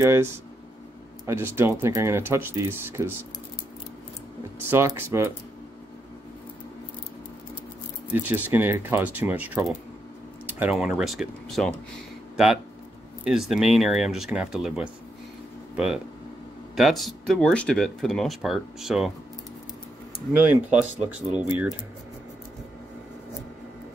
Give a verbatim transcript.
guys, I just don't think I'm going to touch these because it sucks, but it's just going to cause too much trouble. I don't want to risk it. So that is the main area I'm just going to have to live with. But that's the worst of it for the most part. So million plus looks a little weird.